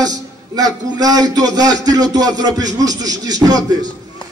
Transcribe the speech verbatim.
να κουνάει το δάχτυλο του ανθρωπισμού στους νησιώτες.